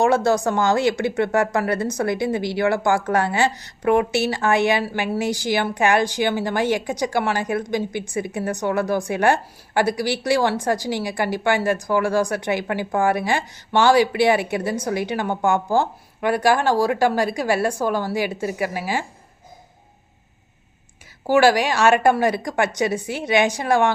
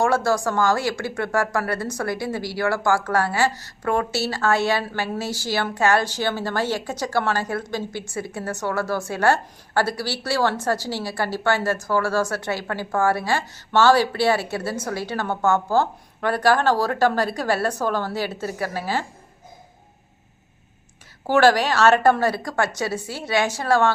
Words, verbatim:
சோள தோசை மாவு எப்படி ப்ரிப்பேர் பண்ணுறதுன்னு சொல்லிட்டு இந்த வீடியோவில் பார்க்கலாங்க. ப்ரோட்டீன், அயன், மெக்னீஷியம், கால்சியம் இந்த மாதிரி எக்கச்சக்கமான ஹெல்த் பெனிஃபிட்ஸ் இருக்குது இந்த சோள தோசையில். அதுக்கு வீக்லி ஒன்ஸ் ஆச்சு நீங்கள் கண்டிப்பாக இந்த சோள தோசை ட்ரை பண்ணி பாருங்கள். மாவு எப்படி அரைக்கிறதுன்னு சொல்லிட்டு நம்ம பார்ப்போம். அதுக்காக நான் ஒரு டம்ளருக்கு வெள்ளை சோளம் வந்து எடுத்துருக்கிறேனுங்க. கூடவே அரை டம்ளருக்கு பச்சரிசி ரேஷனில் வாங்க